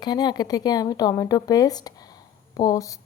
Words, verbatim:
এখানে আগে থেকে আমি টমেটো পেস্ট পোস্ত